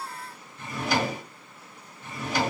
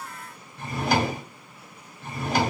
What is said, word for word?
(no speech)